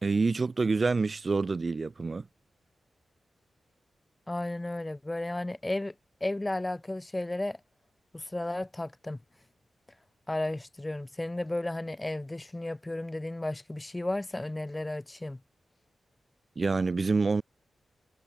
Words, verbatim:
E, iyi çok da güzelmiş. Zor da değil yapımı. Aynen öyle. Böyle yani ev evle alakalı şeylere bu sıralar taktım. Araştırıyorum. Senin de böyle hani evde şunu yapıyorum dediğin başka bir şey varsa önerileri açayım. Yani bizim